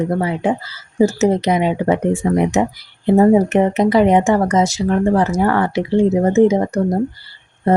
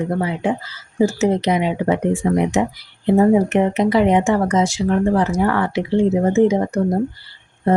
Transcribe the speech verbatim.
താൽക്കാലികമായിട്ട് നിർത്തിവെക്കാനായിട്ട് പറ്റിയ സമയത്ത്. എന്നാൽ നിർത്തിവെക്കാൻ കഴിയാത്ത അവകാശങ്ങളെന്ന് പറഞ്ഞാൽ ആർട്ടിക്കിൾ ഇരുപത് ഇരുപത്തൊന്നും